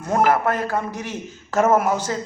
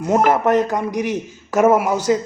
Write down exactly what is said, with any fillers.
મોટા પાયે કામગીરી કરવામાં આવશે.